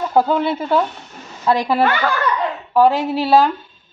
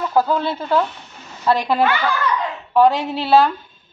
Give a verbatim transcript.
কথা বলে নিতে দাও। আর এখানে দেখো অরেঞ্জ নিলাম,